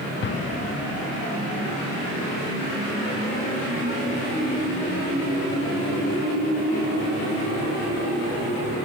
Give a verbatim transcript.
(no speech)